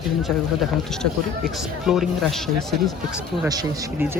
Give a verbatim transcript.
বিভিন্ন জায়গাগুলো দেখানোর চেষ্টা করি। Exploring Rajshahi series, explore Rajshahi সিরিজে